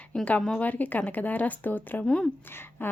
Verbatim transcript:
ఇంకా అమ్మవారికి కనకదార స్తోత్రము